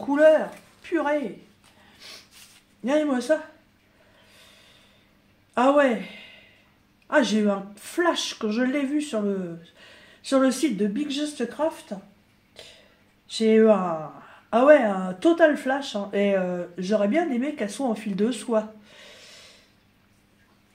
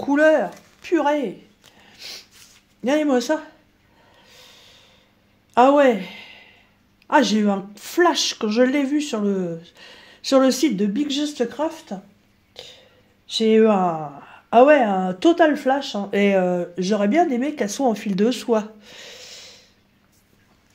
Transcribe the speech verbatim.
couleur, purée. Regardez-moi ça. Ah ouais. Ah, j'ai eu un flash quand je l'ai vu sur le, sur le site de Big Just Craft. J'ai eu un... Ah ouais, un total flash. Hein. Et euh, j'aurais bien aimé qu'elle soit en fil de soie.